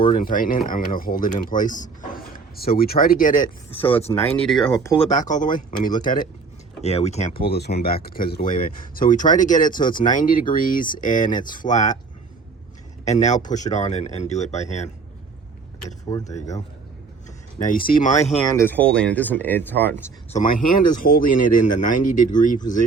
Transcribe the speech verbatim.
and tighten it. I'm going to hold it in place. So we try to get it so it's ninety degrees. Oh, pull it back all the way. Let me look at it. Yeah, we can't pull this one back because of the way it. So we try to get it so it's ninety degrees and it's flat. And now push it on and, and do it by hand. Get it forward. There you go. Now you see my hand is holding it. It doesn't. It's hard. So my hand is holding it in the ninety degree position.